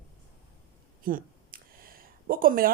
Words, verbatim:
Hmm. Boko mera